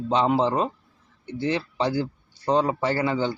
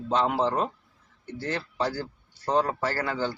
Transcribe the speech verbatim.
బాంబరు ఇది పది ఫ్లోర్ల పైగానే వెళ్తుంది.